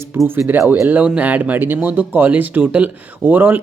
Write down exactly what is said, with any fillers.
proof ಇದ್ದರೆ ಅವು ಎಲ್ಲವನ್ನು ಆ್ಯಡ್ ಮಾಡಿ ನಿಮ್ಮ ಒಂದು ಕಾಲೇಜ್ ಟೋಟಲ್ ಓವರ್ ಆಲ್